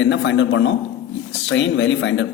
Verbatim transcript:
என்ன find out பண்ணோம்? Strain value find out